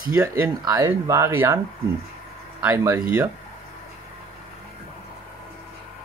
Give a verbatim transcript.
Hier in allen Varianten. Einmal hier.